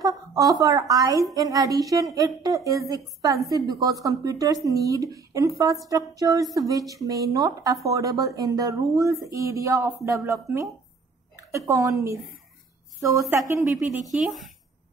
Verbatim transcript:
of our eyes. In addition, it is expensive because computers need infrastructures which may not affordable in the rural area of developing economies. So second B P देखिए,